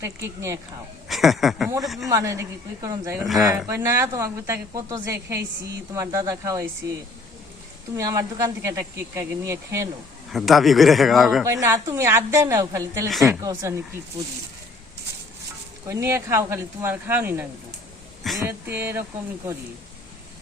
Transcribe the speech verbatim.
cake নিয়ে খাও মুরব্বী মানুষ দেখি কি করুন যায় না তোমাকে তাকে কত যে খাইছি তোমার দাদা খাওয়াইছি তুমি আমার দোকান থেকে একটা কেক আগে নিয়ে খেয়ে নো দাবি করে কই না তুমি আদে নাও খালি তাহলে ঠিক করছ আমি কি করি কই নিয়ে খাও খালি তোমার খাওনি না এতে এরকমই করি